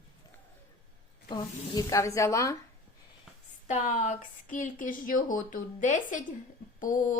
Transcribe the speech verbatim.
О, Віка взяла. Так, скільки ж його тут? десять по